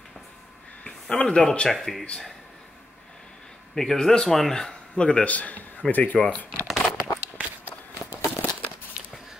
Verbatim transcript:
I'm going to double check these. Because this one, look at this. Let me take you off.